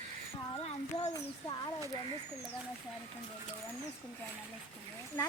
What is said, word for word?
அதெல்லாம் அஞ்சாவது மிஸ் ஆறாவது எந்த ஸ்கூலில் தான் சார் இருக்குன்னு தெரியல. எந்த ஸ்கூலுக்கு நல்ல ஸ்கூலு